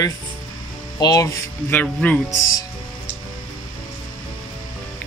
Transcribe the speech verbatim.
of the roots.